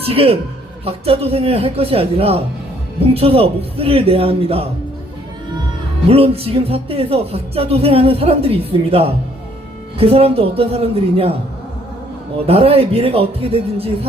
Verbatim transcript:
지금 박자도생을 할 것이 아니라 뭉쳐서 목소리를 내야 합니다. 물론 지금 사태에서 각자도생하는 사람들이 있습니다. 그 사람들 어떤 사람들이냐, 어, 나라의 미래가 어떻게 되든지